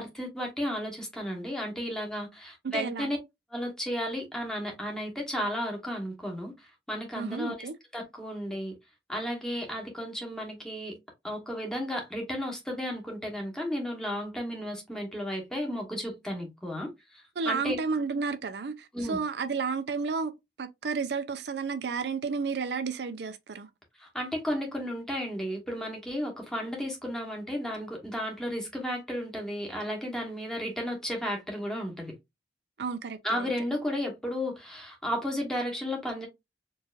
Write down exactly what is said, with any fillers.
పరిస్థితి బట్టి ఆలోచిస్తానండి. అంటే ఇలాగా అంటే ఎలా? వెంటనే ఆలోచేయాలి అనన అనైతే చాలా వరకు అనుకోను. ఆహా! మనకందులో ఓకే. రిస్క్ తక్కువుండి, అలాగే అది కొంచెం మనకి ఒక విధంగా రిటర్నొస్తది అనుకుంటే గనక నేను లాంగ్ టర్మ్ ఇన్వెస్ట్‌మెంట్‌ల వైపే మొగ్గు చూపుతానెక్కువ. సో, అంటే లాంగ్ టైమ్ అంటున్నారు కదా! సో, హ్మ్. అది లాంగ్ టైమ్‌లో పక్కా రిజల్ట్ ఒస్తదన్న గ్యారంటీని మీరెలా డిసైడ్ జేస్తారు? అంటే కొన్ని కొన్ని ఉంటాయండి. ఇప్పుడు మనకి ఒక ఫండ్ తీసుకున్నామంటే దాని గు దాంట్లో రిస్క్ ఫ్యాక్టర్ ఉంటది. అలాగే దాని మీద రిటర్నొచ్చే ఫ్యాక్టర్ గూడా ఉంటది. అవును. కరెక్టే అవి అదైతే. రెండు కూడా ఎప్పుడూ అపోజిట్ డైరెక్షన్‌లో పనిజే